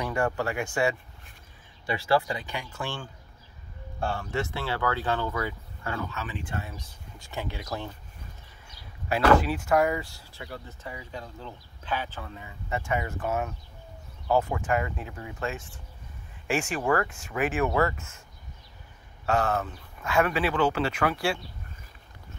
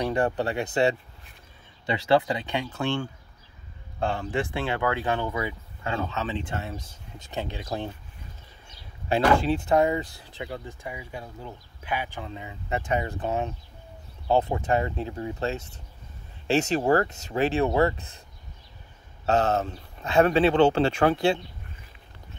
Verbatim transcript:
cleaned up, but like I said, there's stuff that I can't clean. Um, this thing, I've already gone over it I don't know how many times. I just can't get it clean. I know she needs tires. Check out this tire's got a little patch on there. That tire's gone. All four tires need to be replaced. A C works, radio works. Um, I haven't been able to open the trunk yet.